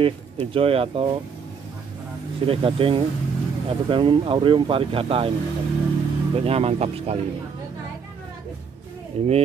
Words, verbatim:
enjoy atau sirih gading Epiphyllum aureum variegata ini. Bentuknya mantap sekali. Ini